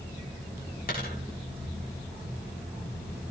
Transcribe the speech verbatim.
(no speech)